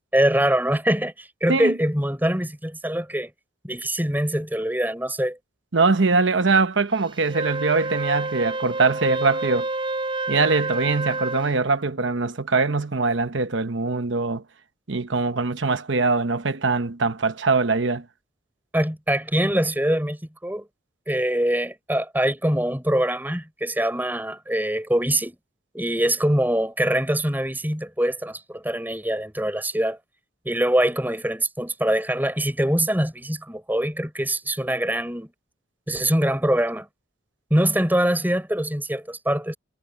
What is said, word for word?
Es raro, ¿no? Creo que Sí, eh, montar en bicicleta es algo que difícilmente se te olvida, no sé. no, sí, dale. O sea, fue como que se le olvidó y tenía que acordarse rápido. Y dale, todo bien, se acordó medio rápido, pero nos toca vernos como adelante de todo el mundo y como con mucho más cuidado. No fue tan, tan parchado la ida. A- Aquí en la Ciudad de México eh, a- hay como un programa que se llama eh, Ecobici y es como que rentas una bici y te puedes transportar en ella dentro de la ciudad y luego hay como diferentes puntos para dejarla y si te gustan las bicis como hobby creo que es, es una gran, pues es un gran programa. No está en toda la ciudad pero sí en ciertas partes.